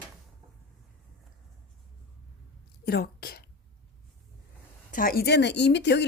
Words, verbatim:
이렇게. 자, 이제는 이 밑에 여기